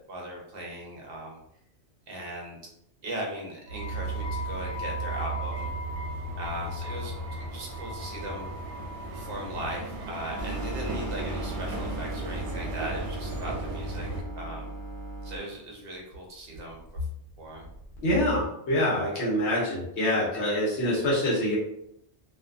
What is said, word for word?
while they were playing. Um, and yeah, I mean, encouraged me to go and get their album. Uh, so it was just cool to see them perform live. Uh, and they didn't need like any special effects or anything like that. It was just about the music. Um, so it was, it was really cool to see them perform. Yeah, yeah, I can imagine. Yeah, 'cause, you know, especially as a